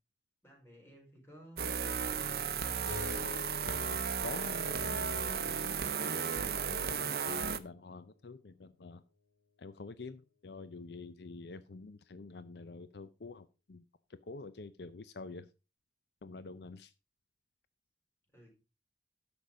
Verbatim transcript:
Ba mẹ em thì có đặt hoa cái thứ này rất là em không có kiếm, do dù gì thì em cũng theo ngành này rồi, thôi cố học học cho cố ở chơi trường biết sao vậy, không là đủ ngành. Ừ.